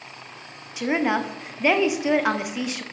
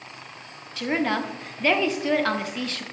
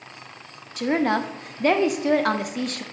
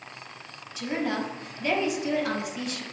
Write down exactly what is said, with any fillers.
Sure enough, there he stood on the seashore.